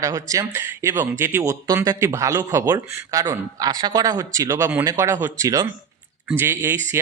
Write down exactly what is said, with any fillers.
করা হচ্ছে এবং যেটি অত্যন্ত একটি ভালো খবর, কারণ আশা করা হচ্ছিল বা মনে করা হচ্ছিল যে এই শেয়ার